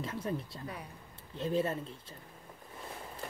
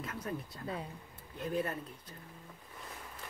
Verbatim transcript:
항상 있잖아. 네. 예외라는 게 있잖아.